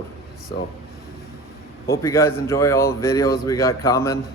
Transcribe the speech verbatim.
So hope you guys enjoy all the videos we got coming.